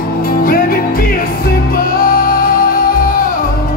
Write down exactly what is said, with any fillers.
Baby, be a simple.